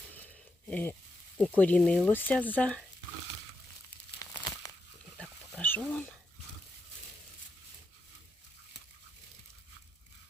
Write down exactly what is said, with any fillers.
укорінилося за, так покажу вам.